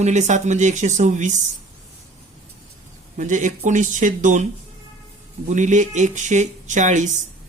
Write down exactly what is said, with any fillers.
गुणिले सात म्हणजे एकशे सव्वीस म्हणजे एकोणीस छेद दोन गुणिले एकशे चाळीस